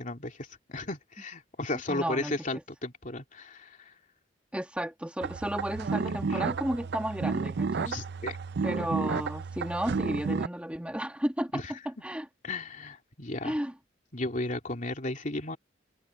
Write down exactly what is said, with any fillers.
que no envejece. O sea, solo No, por no ese salto envejece. temporal. Exacto, solo, solo por ese salto temporal como que está más grande, ¿cachai? Sí. Pero si no, seguiría teniendo la misma edad. Ya, yo voy a ir a comer, de ahí seguimos.